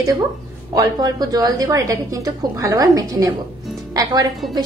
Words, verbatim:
দেব, অল্প অল্প জল দেব আর এটাকে কিন্তু খুব ভালোভাবে মেখে নেব। একেবারে খুব